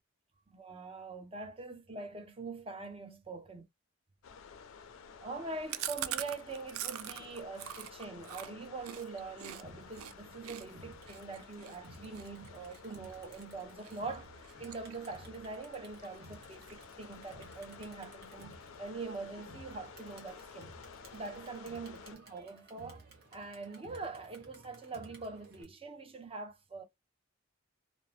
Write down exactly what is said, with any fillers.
Wow, that is like a true fan you've spoken. All right, for me, I think it would be uh, stitching. I really want to learn uh, because this is a basic thing that you actually need uh, to know in terms of not in terms of fashion designing, but in terms of basic things that if anything happens in any emergency, you have to know that skill. So that is something I'm looking forward for. And yeah, it was such a lovely conversation. We should have uh,